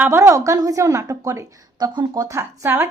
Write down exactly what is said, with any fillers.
আবারও অজ্ঞান হয়ে যাওয়ার নাটক করে। তখন কথা চালাক